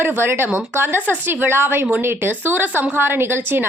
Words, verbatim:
ஒரு வருடமும் கந்த சஷ்டி விழாவை முன்னிட்டு சூரசம்ஹார நிகழ்ச்சி